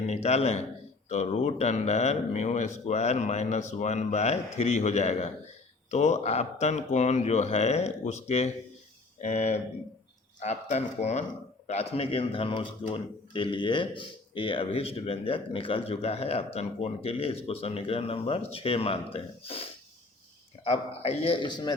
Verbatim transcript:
निकालें तो root under mu square minus one by three हो जाएगा। तो आपतन कोण जो है उसके आपतन कोण प्राथमिक इंधनुष के लिए ये अभीष्ट व्यंजक निकल चुका है आपतन कोण के लिए। इसको समीकरण नंबर छः मानते हैं। अब आइए इसमें